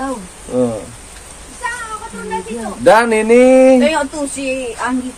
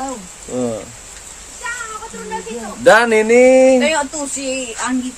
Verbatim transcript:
Hmm. Dan ini. Kayak tuh si Anggi